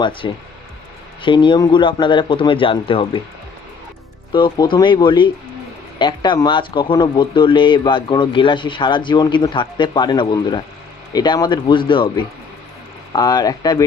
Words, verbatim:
আছে, সেই নিয়মগুলো আপনাদের প্রথমে জানতে হবে। তো প্রথমেই বলি, একটা মাছ কখনো বোতলে বা কোনো গ্লাসে সারা জীবন কিন্তু থাকতে পারে না বন্ধুরা, এটা আমাদের বুঝতে হবে। আর একটা